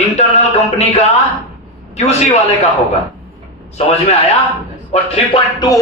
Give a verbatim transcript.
Internal company का QC वाले का होगा। समझ में आया? और थ्री पॉइंट टू